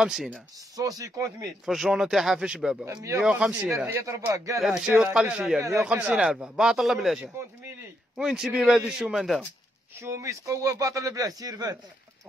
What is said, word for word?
خمسين ستة مية في الجون تاعها في شبابه مية وخمسين هادشي وقلشيه مية وخمسين ألف باطل بلاشة وين تبيب هذه الشومه انت شوميس قوه باطل بلاش سير فات